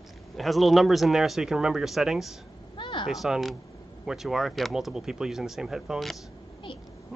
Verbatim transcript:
It has little numbers in there so you can remember your settings oh. based on what you are, if you have multiple people using the same headphones. Neat.